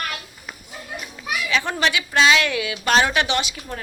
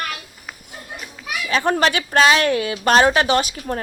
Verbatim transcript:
এখন বাজে প্রায় বারোটা দশ কি পনেরো।